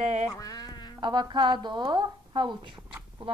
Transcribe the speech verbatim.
Avokado, havuç.